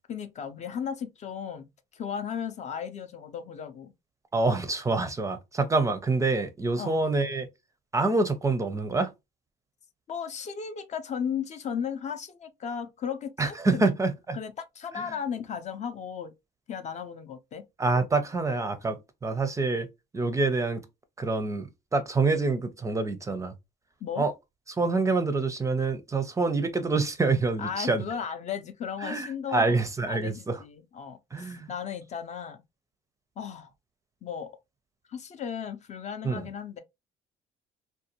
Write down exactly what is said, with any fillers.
그니까 우리 하나씩 좀 교환하면서 아이디어 좀 얻어보자고. 어, 좋아, 좋아. 잠깐만. 근데 요 어. 소원에 아무 조건도 없는 거야? 뭐 신이니까 전지전능하시니까 그렇겠지? 근- 근데 딱 하나라는 가정하고 대화 나눠보는 거 어때? 아, 딱 하나야. 아까 나 사실 여기에 대한 그런 딱 정해진 그 정답이 있잖아. 뭐? 어, 소원 한 개만 들어주시면은 저 소원 이백 개 들어주세요. 이런 아, 유치한. 그건 안 되지. 그런 건 신도 하고 알겠어, 알겠어. 아니지. 어. 나는 있잖아. 아, 뭐 사실은 응. 불가능하긴 한데